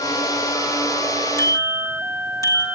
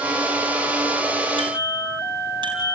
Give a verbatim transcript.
(no speech)